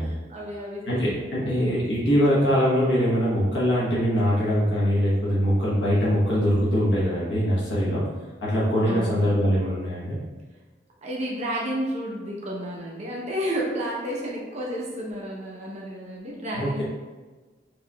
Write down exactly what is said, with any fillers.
అవి అవి అంటే, చేస్తూ అంటే ఇటీవల కాలంలో మీరేమన్నా మొక్కల్లాంటివి నాటడం కానీ, లేకపోతే మొక్కలు బయట మొక్కలు దొరుకుతూ ఉంటాయి గదండీ నర్సరీలో. అట్లా కొనిన అవును. సందర్భాలేమన్నా ఉన్నాయండి? ఇది డ్రాగన్ ఫ్రూట్‌ది కొన్నానండి. అంటే ప్లాంటేషన్ ఎక్కువ చేస్తున్నారన్న అన్నారు గదండీ! Dragon okay.